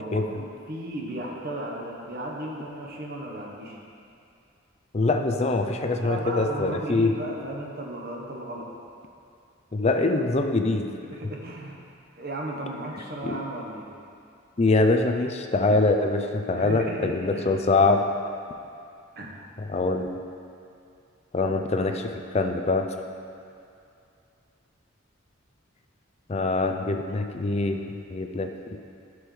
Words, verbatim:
في بيعتبر بيعدي يوم تمنية وعشرين ولا ما بيعديش؟ لا بس هو مفيش حاجه اسمها كده، لا اصل نظام جديد في. بقى، فاهم انت اللي انت الغلط. لا ايه نظام جديد؟ ايه يا عم انت ما فتحتش ثانوية عامة ولا ايه؟ يا باشا ماشي، تعالى يا باشا تعالى اجيب لك سؤال صعب. اقول طالما انت مالكش في الفن بقى، هجيب لك ايه هجيب لك إيه؟